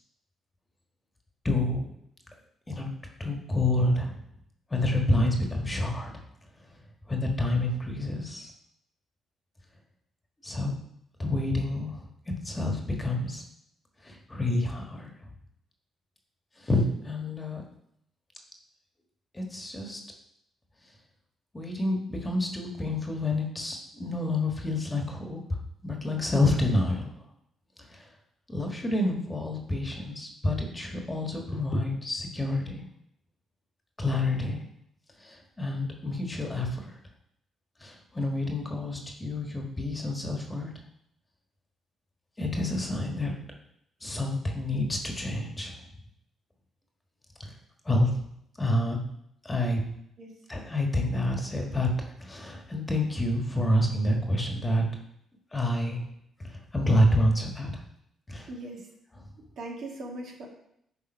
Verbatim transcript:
too, you know, too cold, when the replies become short, when the time increases. So the waiting itself becomes really hard. And uh, it's just waiting becomes too painful when it's no longer feels like hope, but like self denial. Love should involve patience, but it should also provide security, clarity, and mutual effort. When waiting costs you your peace and self-worth, it is a sign that something needs to change. Well, uh, I I think that's it. But and thank you for asking that question. That I I'm glad to answer that. Yes. Thank you so much for